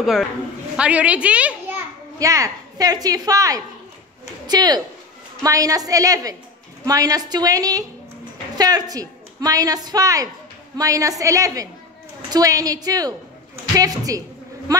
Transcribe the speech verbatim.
Are you ready? Yeah. Yeah. thirty-five. two minus eleven minus twenty. thirty minus five minus eleven. twenty-two. fifty.